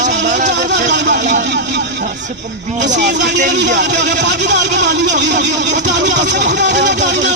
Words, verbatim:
नसीब